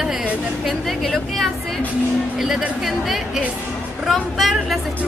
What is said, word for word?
de detergente, que lo que hace el detergente es romper las estructuras